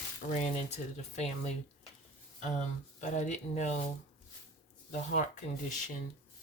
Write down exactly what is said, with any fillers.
ran into the family, um, but I didn't know the heart condition